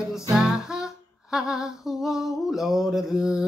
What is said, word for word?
Oh, Lord.